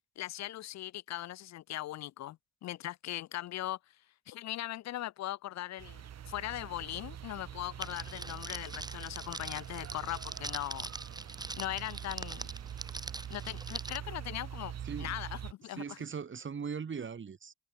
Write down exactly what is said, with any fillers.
la hacía lucir y cada uno se sentía único. Mientras que en cambio, genuinamente no me puedo acordar el, fuera de Bolín, no me puedo acordar del nombre del resto de los acompañantes de Corra porque no, no eran tan, no te- creo que no tenían como Sí, nada, la sí, es verdad. que son, son muy olvidables.